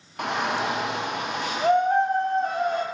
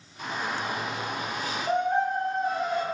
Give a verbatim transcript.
(no speech)